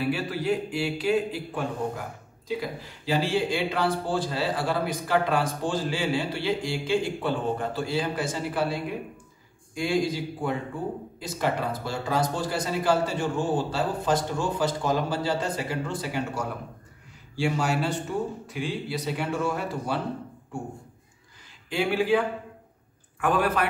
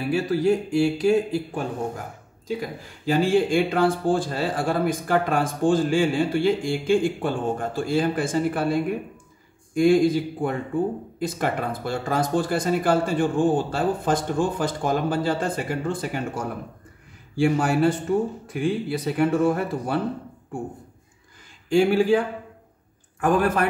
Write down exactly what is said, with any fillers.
तो ये ए के इक्वल होगा, ठीक है। यानी ये ए ट्रांसपोज है, अगर हम इसका ट्रांसपोज ले लें तो ये ए के इक्वल होगा। तो ए हम कैसे निकालेंगे, ए इज इक्वल टू इसका ट्रांसपोज। और ट्रांसपोज कैसे निकालते हैं, जो रो होता है वो फर्स्ट रो फर्स्ट कॉलम बन जाता है, सेकंड रो सेकंड कॉलम। ये माइनस टू थ्री, ये सेकंड रो है तो वन टू, ए मिल गया। अब हमें फाइंड